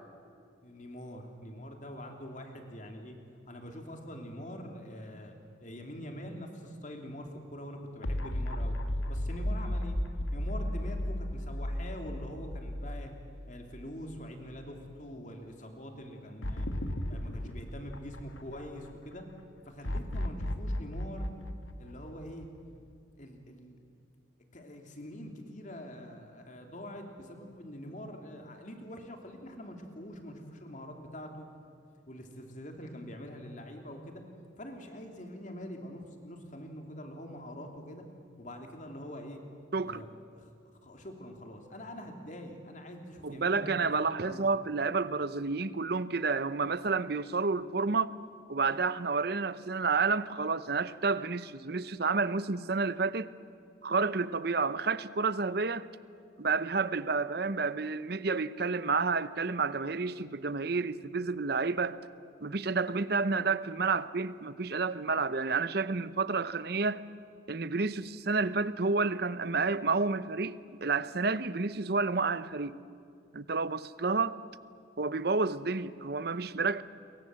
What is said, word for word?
نيمار نيمار ده وعنده واحد يعني ايه، انا بشوف اصلا نيمار آه يمين يمال نفس ستايل نيمار في الكوره، وانا كنت بحب نيمار قوي. بس نيمار عمل ايه؟ نيمار دماغه كانت مسوحاه، واللي هو كان بقى الفلوس وعيد ميلاد اخته والاصابات اللي كان ما كانش بيهتم بجسمه كويس وكده، فخلتنا ما نشوفوش نيمار اللي هو ايه ال ال سنين كتيره ضاعت بسبب ان نيمار عقليته وحشه، وخلتنا احنا ما نشوفوش ما نشوفوش المهارات بتاعته والاستفزازات اللي كان بيعملها للعيبه وكده. فانا مش عايز يمين يامال يبقى نسخه منه كده اللي هو مهاراته كده، وبعد كده اللي هو ايه شكرا شكرا خلاص. انا انا هتضايق، انا عايز اشوف. خد بالك انا بلاحظها في اللعيبه البرازيليين كلهم كده، هم مثلا بيوصلوا للفورمه وبعدها احنا ورينا نفسنا العالم فخلاص. يعني انا شفتها في فينيسيوس، فينيسيوس عمل موسم السنه اللي فاتت خارق للطبيعه، ما خدش الكره الذهبيه بقى بيهبل بقى فاهم، بقى بالميديا بيتكلم معاها، بيتكلم مع الجماهير، يشتم في الجماهير، يستفز باللعيبه، مفيش اداء. طب انت يا ابني ادائك في الملعب فين؟ مفيش اداء في الملعب. يعني انا شايف ان الفتره الاخرانيه ان فينيسيوس السنه اللي فاتت هو اللي كان مقوم الفريق، السنه دي فينيسيوس هو اللي موقع الفريق. انت لو بصيت لها هو بيبوظ الدنيا، هو ما مش مركز.